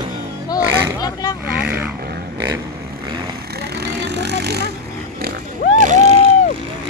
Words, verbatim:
Oh, orang bilang lang. Wala naman yung nandun na sila. Woohoo!